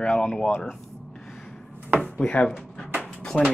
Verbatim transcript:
out on the water. We have plenty